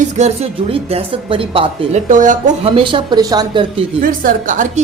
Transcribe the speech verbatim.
इस घर से जुड़ी दहशत भरी बातें लटोया को हमेशा परेशान करती थी। फिर सरकार की